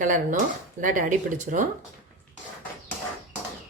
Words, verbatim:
கிளறணும், இல்லாட்டி அடி பிடிச்சிரும்.